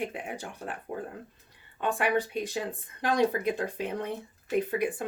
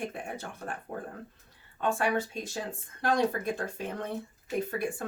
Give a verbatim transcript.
take the edge off of that for them. Alzheimer's patients not only forget their family, they forget some